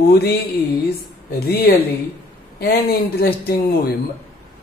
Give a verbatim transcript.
Uri is really an interesting movie.